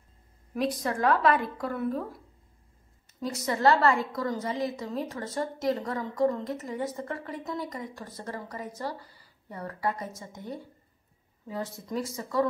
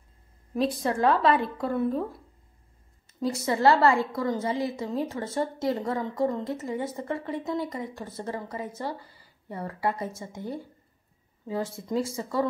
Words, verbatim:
मिक्सरला बारीक करून घेऊ। मिक्सरला बारीक करून झाले तर मी थोडंसं तेल गरम करून घेतलं, जास्त कडकडीत नाही करायचं, थोडंसं गरम करायचं। यावर टाकायचं आता हे व्यवस्थित मिक्स करून